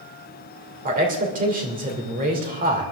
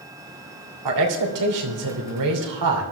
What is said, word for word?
Our expectations have been raised high.